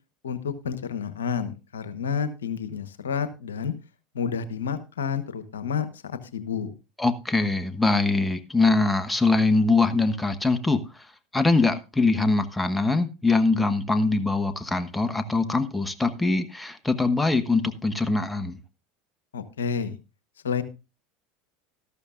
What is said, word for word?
untuk pencernaan karena tingginya serat dan mudah dimakan, terutama saat sibuk. Oke, baik. Nah, selain buah dan kacang tuh, ada nggak pilihan makanan yang gampang dibawa ke kantor atau kampus, tapi tetap baik untuk pencernaan? Oke, selain